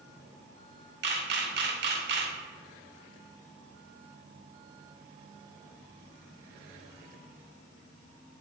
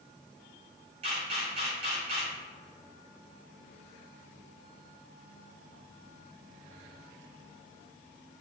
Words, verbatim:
(no speech)